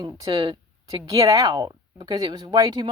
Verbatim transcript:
to to get out because it was way too much.